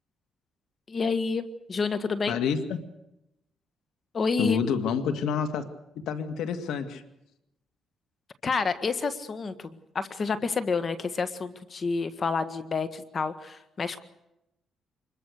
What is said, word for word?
E aí, Júnior, tudo bem? Larissa, Oi. tudo. Vamos continuar nossa assunto que estava interessante. Cara, esse assunto, acho que você já percebeu, né? Que esse assunto de falar de bet e tal, mexe